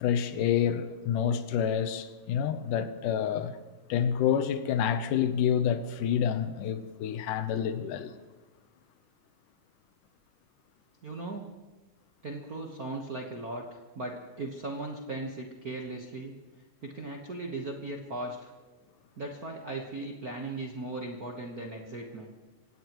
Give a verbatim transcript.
fresh air, no stress, you know that uh, ten crores it can actually give that freedom if we handle it well. You know, ten crores sounds like a lot, but if someone spends it carelessly, it can actually disappear fast. That's why I feel planning is more important than excitement.